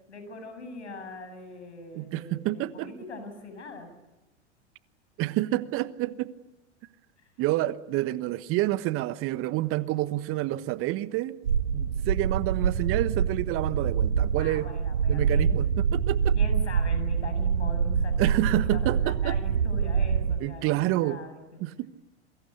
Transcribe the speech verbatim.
De economía, de, de- de política, no sé nada. Yo de tecnología no sé nada. Si me preguntan cómo funcionan los satélites, sé que mandan una señal y el satélite la manda de vuelta. ¿Cuál Ah, es bueno, el pero mecanismo? ¿quién, quién sabe el mecanismo de un satélite? Capaz nadie estudia eso, o sea, no sé Claro. nada, ¿viste?